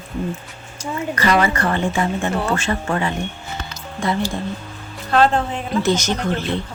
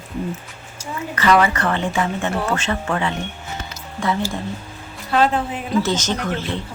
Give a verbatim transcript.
খাবার খাওয়ালে, দামি দামি পোশাক পরালে, দামি দামি খাওয়া দাওয়া হয়ে গেল, দেশে ঘুরলে